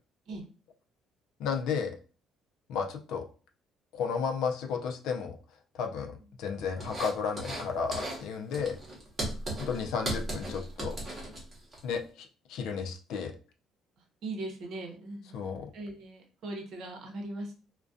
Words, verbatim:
なんで、まあちょっとこのまんま仕事しても多分全然はかどらないからっていうんで、ほんとに、さんじゅっぷんちょっとね、ひ昼寝して、いいですね。うん。そあれで効率が上がります。